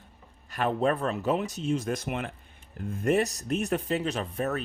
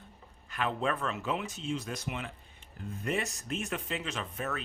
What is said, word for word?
However, I'm going to use this one. This, these, the fingers are very